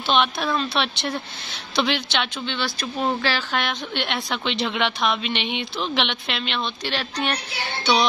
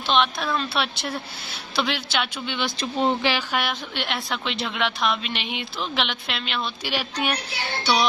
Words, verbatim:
तो आता हम तो अच्छे से, तो फिर चाचू भी बस चुप हो गए। खैर ऐसा कोई झगड़ा था भी नहीं, तो गलत फहमियाँ होती रहती हैं। तो